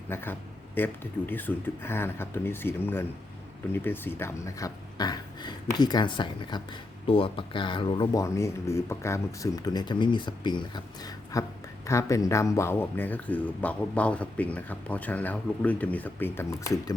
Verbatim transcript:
นะครับ F จะอยู่ที่ ศูนย์จุดห้า นะครับตัวนี้สีน้ำเงินตัวนี้เป็นสีดำนะครับอ่ะวิธีการใส่นะครับตัวปากกาโรลเลอร์บอลนี้หรือปากกาหมึกซึมตัวนี้จะไม่มีสปริงนะครับครับถ้าเป็นดำเบาแบบนี้ก็คือเบาเบาสปริงนะครับเพราะฉะนั้นแล้วลูกลื่นจะมีสปริงแต่หมึกซึมจะ